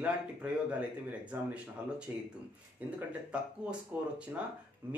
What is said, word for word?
ఇలాంటి ప్రయోగాలు అయితే మీరు ఎగ్జామినేషన్ హాల్లో చేయొద్దు. ఎందుకంటే తక్కువ స్కోర్ వచ్చినా